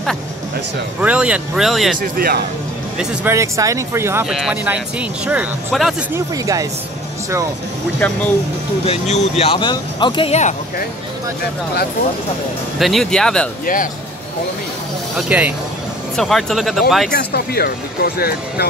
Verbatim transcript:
That's so. Brilliant, brilliant. This is the hour. This is very exciting for you, huh? Yes, for twenty nineteen, yes. Sure. Absolutely. What else is new for you guys? So we can move to the new Diavel. Okay, yeah. Okay. Next platform. The new Diavel. Yes. Follow me. Okay. It's so hard to look at the or bikes. We can stop here because uh, no.